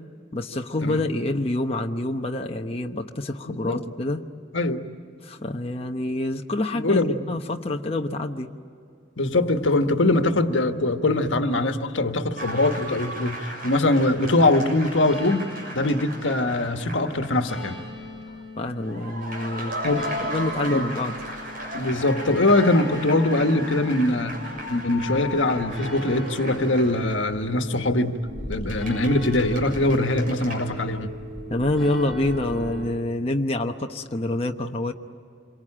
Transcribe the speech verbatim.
بس الخوف بدأ تمام. يقل يوم عن يوم، بدأ يعني ايه بكتسب خبرات بالظبط. وكده. ايوه. فيعني كل حاجة بقول لك لها فترة كده وبتعدي. بالظبط، انت انت كل ما تاخد، كل ما تتعامل مع ناس اكتر وتاخد خبرات وت- وت- ومثلا بتقع وتقوم بتقع وتقوم، ده بيديك آه، ثقه اكتر في نفسك يعني. فعلا يعني طب كمان نتعلم من طب بعض. بالظبط. طب ايه رايك، انا كنت برضه بقلب كده من من شويه كده على الفيسبوك، لقيت صوره كده ل- لناس صحابي ب- ب- من ايام الابتدائي. ايه رايك كده اوريها لك مثلا واعرفك عليهم؟ تمام، يلا بينا ن- نبني علاقات اسكندرانية كهروية.